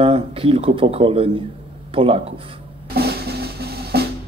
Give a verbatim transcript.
kilku pokoleń Polaków.